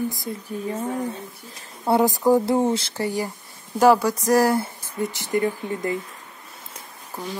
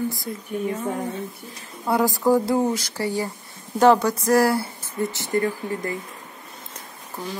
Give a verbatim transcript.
сидіє. А розкладушка є. Да, бо це від чотирьох людей.